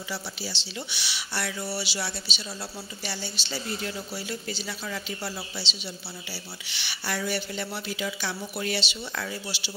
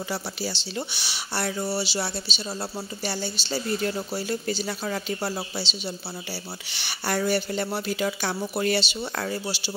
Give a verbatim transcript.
কথা পাতি আছিলো আৰু যোৱাগে পিছত অলপ মনটো বেয়া লাগিছিল ভিডিও নকৰিলো পিছদিনাখন ৰাতিপুৱা লগ পাইছো জলপানৰ টাইমত আৰু এফালে মই ভিতৰত কামো কৰি আছো আৰু এই বস্তু